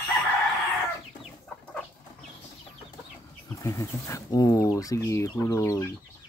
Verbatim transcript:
Oh, sige, hulog.